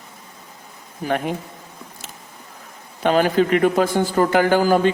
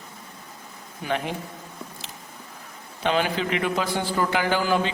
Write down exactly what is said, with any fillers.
नहीं, तमारी fifty two percent total down अभी